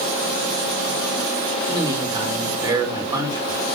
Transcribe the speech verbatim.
Meantime, there's my punch card.